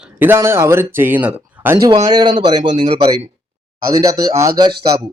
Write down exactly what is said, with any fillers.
ഇതാണ് അവർ ചെയ്യുന്നത്. അഞ്ച് വാഴകൾ എന്ന് പറയുമ്പോൾ നിങ്ങൾ പറയും അതിൻ്റെ അകത്ത് ആകാശ് സാബു